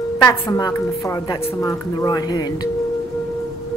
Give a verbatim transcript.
That's the mark on the forehead, that's the mark on the right hand.